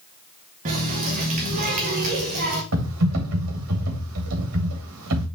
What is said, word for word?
(no speech)